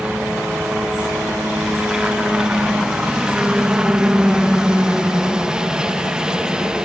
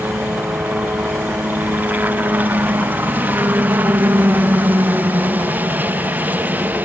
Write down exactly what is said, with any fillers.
(no speech)